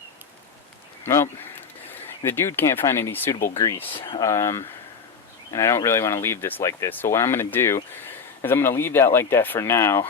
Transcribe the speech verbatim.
Well, the dude can't find any suitable grease, um, and I don't really want to leave this like this. So what I'm going to do is I'm going to leave that like that for now,